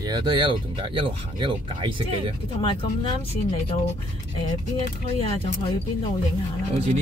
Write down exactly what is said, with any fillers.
嘢都係一路同解，一路行一路解釋嘅啫。同埋咁啱先嚟到誒邊一區啊，就去邊度影下啦。好似呢